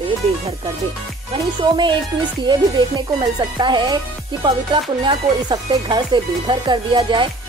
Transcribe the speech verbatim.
बेघर कर दे। वहीं शो में एक ट्विस्ट ये भी देखने को मिल सकता है कि पवित्रा पुनिया को इस हफ्ते घर से बेघर कर दिया जाए।